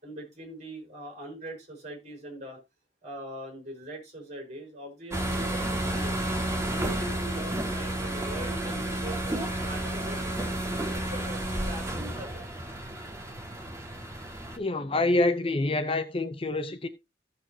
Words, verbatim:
then between the uh, unread societies and uh, uh, the read societies, obviously what will happen uh, like uh, in terms of what matters, what will be happening there. Yeah, I agree, and I think curiosity